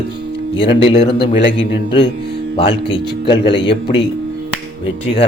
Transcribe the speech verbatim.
இரண்டிலிருந்தும் விலகி நின்று வாழ்க்கை சிக்கல்களை எப்படி வெற்றிகர